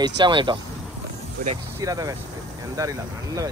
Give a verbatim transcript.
കഴിച്ചാൽ മതി കേട്ടോ. ഒരു രക്ഷയില്ലാത്ത വിശപ്പ്, എന്താ അറിയില്ല, നല്ല